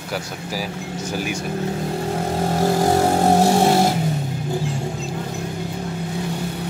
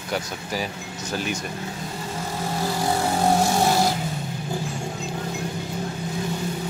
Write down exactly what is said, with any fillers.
कर सकते हैं तसल्ली से।